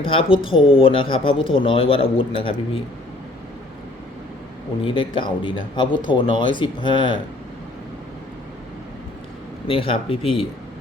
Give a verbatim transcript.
พระพุทโธนะครับพระพุทโธน้อยวัดอาวุธนะครับพี่พี่องค์นี้ได้เก่าดีนะพระพุทโธน้อยสิบห้านี่ครับพี่พี่